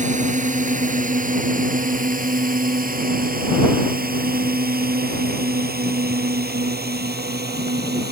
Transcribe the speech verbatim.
(no speech)